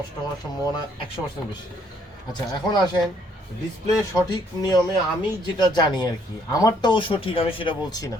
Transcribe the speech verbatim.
নষ্ট হওয়ার সম্ভাবনা একশো পার্সেন্ট বেশি। আচ্ছা এখন আসেন ডিসপ্লে সঠিক নিয়মে আমি যেটা জানি আর কি, আমারটাও সঠিক আমি সেটা বলছি না,